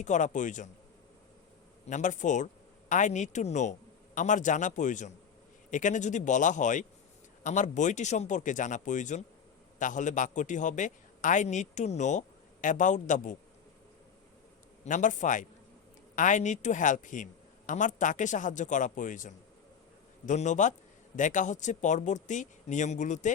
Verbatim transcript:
করা প্রয়োজন। Number four, I need to know, আমার জানা প্রয়োজন। এখানে যদি বলা হয় আমার বইটি সম্পর্কে জানা প্রয়োজন, তাহলে বাক্যটি হবে I need to know about the book. Number five, I need to help him, আমার তাকে সাহায্য করা প্রয়োজন। ধন্যবাদ, দেখা হচ্ছে পরবর্তী নিয়মগুলোতে।